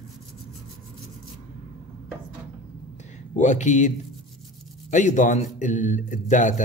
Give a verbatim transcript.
وأكيد أيضا الداتا